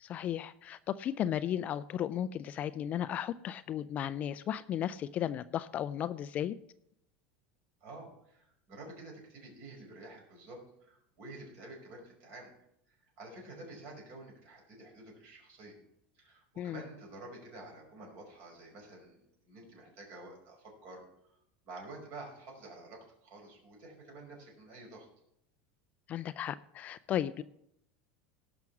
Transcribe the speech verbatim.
صحيح. طب في تمارين أو طرق ممكن تساعدني إن أنا أحط حدود مع الناس وأحمي نفسي كده من الضغط أو النقد الزايد؟ آه، جرّبي كده تكتبي إيه اللي بيريحِك بالضبط، وإيه اللي بيتعبِك كمان في التعامل، على فكرة ده بيساعدِك أوي إنِّك تحددي حدودِك الشخصية، إمم. وكمان تدرّبي كده على جُمل واضحة زي مثلًا إن أنتِ محتاجة وقت أفكّر، مع الوقت بقى هتحافظي على علاقتِك خالص، وتحمي كمان نفسِك من أي ضغط. عندك حق. طيب